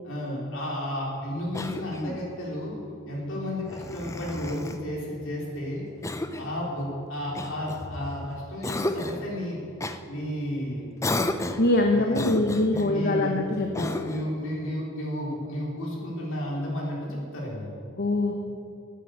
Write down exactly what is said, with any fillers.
ఆ! ఆ మిన్ను మిన్నున్న అందగత్తెలు ఎంతోమంది కష్టపడి ఓపిక చేసి చేస్తే ఆ బొ ఆహ్, ఆహ్, ఆ కష్టం చూసినట్టయితే నీ నీ నీ అందము నీ నీ మోయగాలన్నట్టు చెప్తారు. నీవు నీ నీవు నీవు నీవు పూసుకుంటున్న అందం అన్నట్టు చెప్తారండి. ఓహ్!